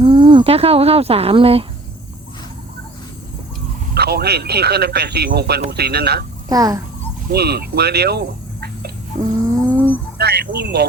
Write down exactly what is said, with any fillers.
อืมถ้าเข้าเข้าสามเลยเขาให้ที่ขึ้นในแปดสี่หกแปดหกสี่นั่นนะจ้ะอืมเบอร์เดียวอืมใช่เขาบอก